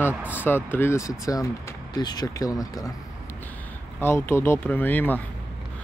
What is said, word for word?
Sa trideset sedam tisuća kilometara. Auto od opreme ima